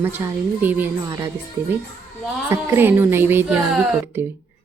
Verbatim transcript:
ಬ್ರಹ್ಮಚಾರಿಣಿ ದೇವಿಯನ್ನು ಆರಾಧಿಸ್ತೀವಿ, ಸಕ್ಕರೆಯನ್ನು ನೈವೇದ್ಯ ಆಗಿ ಕೊಡ್ತೀವಿ.